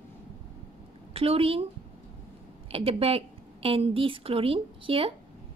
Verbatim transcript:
chlorine at the back and this chlorine here.